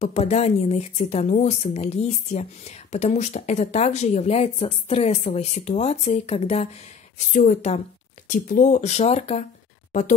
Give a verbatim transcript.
попадание на их цветоносы, на листья, потому что это также является стрессовой ситуацией, когда все это тепло, жарко, потом